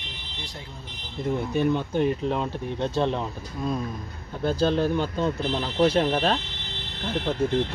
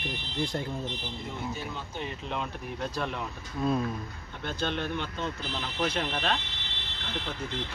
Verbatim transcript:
Recycling జరుగుతుంది. ఇది దీని మొత్తం వీటిలో ఉంటుంది, ఈ బెజ్జాల్లో ఉంటుంది. ఆ బెజ్జాల్లో ఇది మొత్తం ఇప్పుడు మనం కోసాం కదా, కాలిపోద్ది.